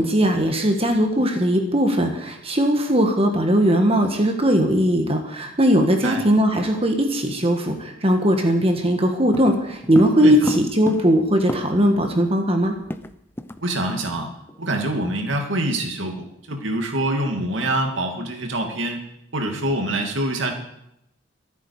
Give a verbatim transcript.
记啊也是家族故事的一部分，修复和保留原貌其实各有意义的。那有的家庭呢，还是会一起修复，让过程变成一个互动。你们会一对。起修补或者讨论保存方法吗？我想一想啊，我感觉我们应该会一起修补，就比如说用膜呀保护这些照片，或者说我们来修一下